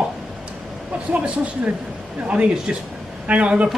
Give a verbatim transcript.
What's the opposite sausage? I think it's just. Hang on, I'm going to put